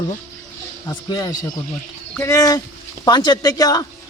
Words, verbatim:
আজকে এসে করবো এখানে পঞ্চায়েত থেকে